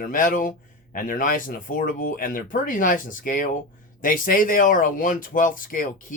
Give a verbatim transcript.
They're metal, and they're nice and affordable, and they're pretty nice in scale. They say they are a one twelfth scale key.